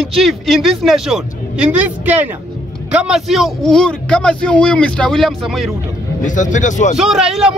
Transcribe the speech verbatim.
chief in this nation, in this Kenya, kama sio Uhuru, kama sio huyu Mister William Samoei Ruto. Mister Speaker, swali. So Raila